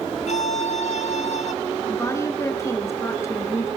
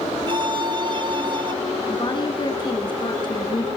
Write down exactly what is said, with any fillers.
The body of your king is brought to you.